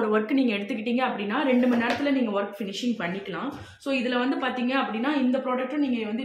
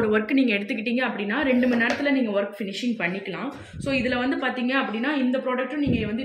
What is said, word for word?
Work நீங்கள் எடுத்துக்கிட்டீங்க அப்படின்னா ரெண்டு மணி நேரத்தில் நீங்கள் ஒர்க் ஃபினிஷிங் பண்ணிக்கலாம். ஸோ இதில் வந்து பார்த்தீங்க அப்படின்னா இந்த ப்ராடக்ட்டும் நீங்கள் வந்து